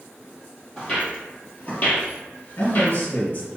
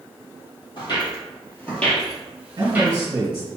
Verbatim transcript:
Empire States